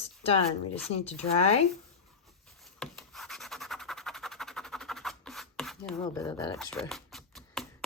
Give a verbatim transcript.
done. We just need to dry. Get a little bit of that extra